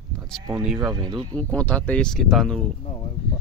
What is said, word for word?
Tá disponível a venda. O, o contato é esse que tá no... Não, é o...